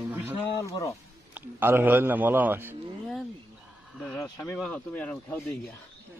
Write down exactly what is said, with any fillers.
বিশাল বড় আর হইল না মলা মাছ স্বামী মা তুমি আর খাও দেই গিয়া